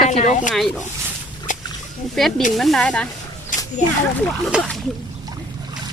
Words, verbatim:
สีโรคไงหรอเป็ดดินมันได้ได้